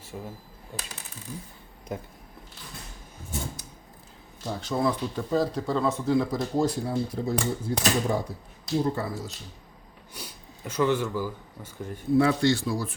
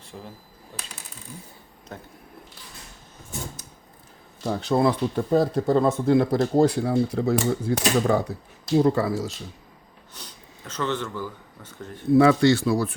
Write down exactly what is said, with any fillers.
Все, угу. Так. Так, що у нас тут тепер? Тепер у нас один на перекосі, нам треба його звідси забрати. Ну, руками лише. А що ви зробили? Розкажіть. Натиснув оцю.